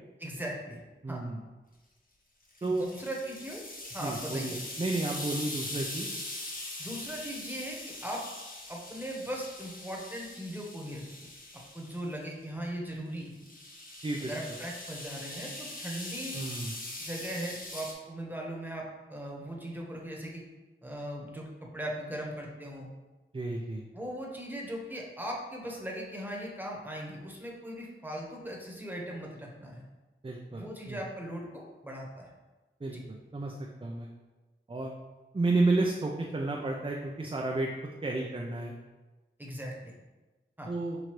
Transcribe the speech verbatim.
Exactly. हाँ तो दूसरा चीज ये, हाँ बताइए। नहीं नहीं आप बोलिए दूसरा चीज। दूसरा चीज ये है कि आप अपने बस इम्पोर्टेंट चीजों को ही रखिए, आपको जो लगे कि हाँ ये जरूरी ट्रैक पर जा रहे हैं तो ठंडी जगह है तो आपको मैं मालूम है आप अ, वो चीज़ों को रखिए, जैसे कि अ, जो कि कपड़े आप गर्म करते हो, जी जी वो वो चीज़ें जो कि आपके बस लगे कि हाँ ये काम आएंगी, उसमें कोई भी फालतू का एक्सेसिव आइटम मत रखना है, बिल्कुल। वो चीज़ें आपका लोड को बढ़ाता है। जी। बिल्कुल, समझ सकता हूँ मैं। और मिनिमलिस्ट होके चलना पड़ता है क्योंकि सारा वेट खुद कैरी करना है। एग्जैक्टली। हाँ। तो